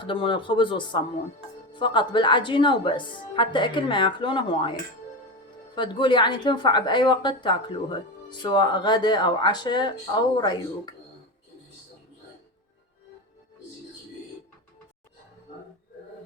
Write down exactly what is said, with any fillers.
يستخدمون الخبز والصمون فقط بالعجينة وبس، حتى أكل ما ياكلونه هواية. فتقول يعني تنفع بأي وقت تاكلوها، سواء غدا أو عشاء أو ريوق.